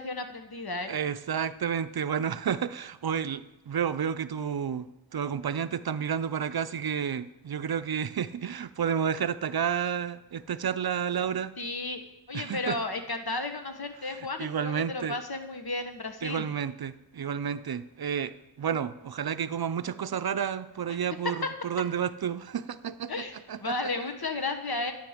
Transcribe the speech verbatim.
lección aprendida, ¿eh? Exactamente, bueno, hoy veo, veo que tu, tus acompañantes están mirando para acá, así que yo creo que podemos dejar hasta acá esta charla, Laura. Sí, oye, pero encantada de conocerte, Juan. Igualmente. Que te lo pases muy bien en Brasil. Igualmente, igualmente. Eh, bueno, ojalá que coman muchas cosas raras por allá, por, por donde vas tú. Vale, muchas gracias, ¿eh?